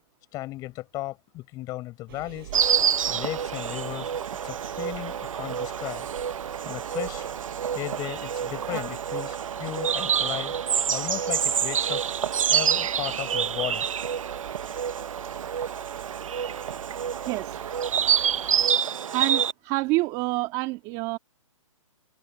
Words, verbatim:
Standing at the top, looking down at the valleys, lakes, and rivers, it's a feeling I can't describe. And the fresh air there, it's different. It feels pure and alive, almost like it wakes up every part of your body. Yes. And have you uh, and uh,